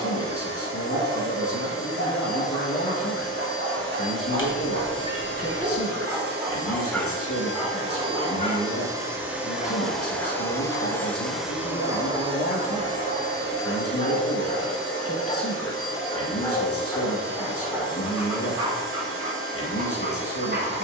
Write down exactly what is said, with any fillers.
Small trouble does not mean you're done. You try one more time. Things move forward. Keep it simple and use it as a tool to help you score even more money. Climax Exploding Trouble does not mean you're done. You try one more time. Things move forward. Keep it simple and use it as a tool to help you score even more money. And use it as a tool to help you